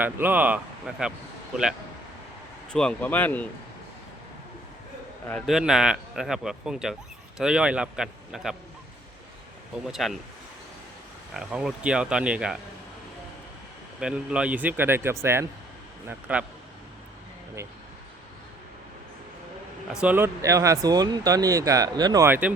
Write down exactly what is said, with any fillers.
ล่อนะครับคุณแหละช่วงประมาณเดือนหน้านะครับก็คงจะทยอยรับกันนะครับโปรโมชั่นของรถเกียวตอนนี้ก็เป็นร้อยยี่สิบก็ได้เกือบแสนนะครับนี่ส่วนรถ แอล ห้าสิบ ตอนนี้ก็เหลือหน่อยเต็ม